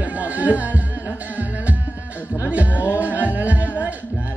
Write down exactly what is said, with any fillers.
เหมาะสุด